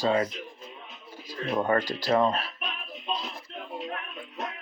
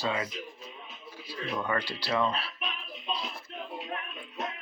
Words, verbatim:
side. A little hard to tell.